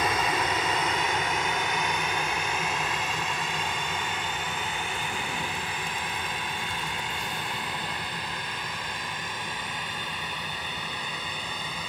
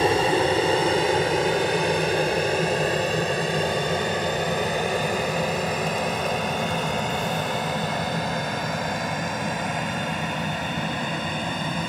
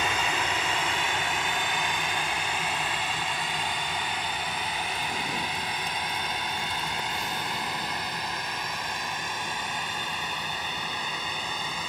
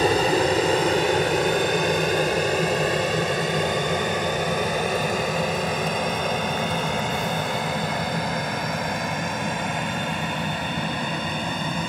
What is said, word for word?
(no speech)